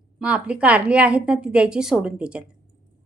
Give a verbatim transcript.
मग आपली कारली आहेत ना ती द्यायची सोडून त्याच्यात.